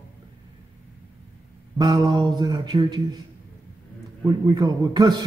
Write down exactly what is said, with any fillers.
bylaws in our churches. We, we call it, we cuss